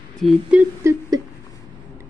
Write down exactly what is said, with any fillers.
Do, do, do, do.